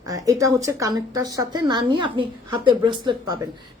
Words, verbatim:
এটা হচ্ছে কানেরটার সাথে না নিয়ে আপনি হাতে ব্রেসলেট পাবেন।